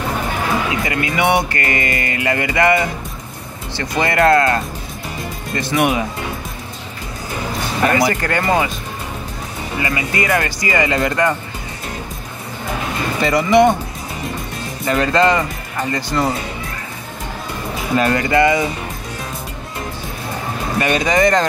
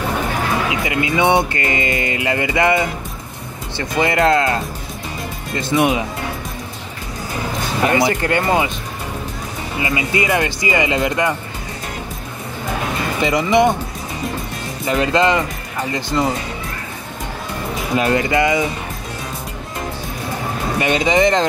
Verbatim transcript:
y terminó que la verdad se fuera desnuda. A veces queremos la mentira vestida de la verdad, pero no la verdad al desnudo. La verdad, la verdadera verdad.